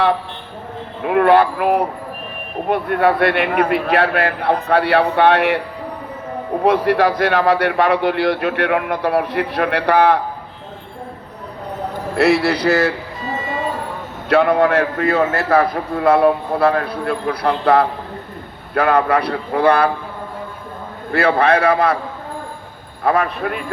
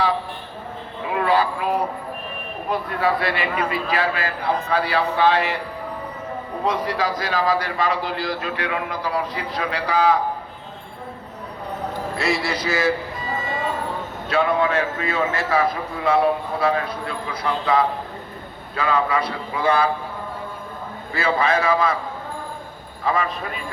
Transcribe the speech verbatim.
নুরুল হক নূর, উপস্থিত আছেন NDP chairman আলকারি Abu Taher, উপস্থিত আছেন আমাদের বারো দলীয় জোটের অন্যতম শীর্ষ নেতা, এই দেশের জনগণের প্রিয় নেতা শফিউল আলম প্রধানের সুযোগ্য সন্তান জনাব রাশেদ প্রধান। প্রিয় ভাইয়েরা আমার, আমার শরীর